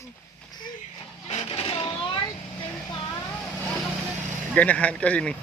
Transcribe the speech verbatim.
Lord, ganahan kasi ng